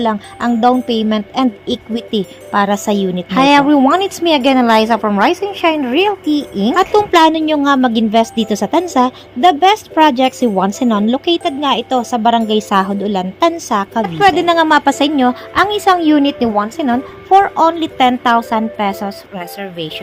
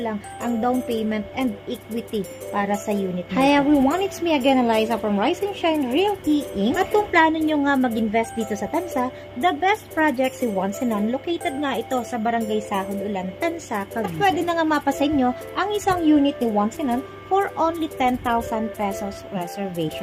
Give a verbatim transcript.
lang ang down payment and equity para sa unit. Hi everyone, it's me again, Eliza from Rise and Shine Realty Incorporated. At kung plano nyo nga mag-invest dito sa Tansa, the best project si Once and On. Located nga ito sa Barangay Sahod Ulan, Tansa, Cavite. Pwede na nga mapa sa inyo ang isang unit ni Once and On for only ten thousand pesos reservation.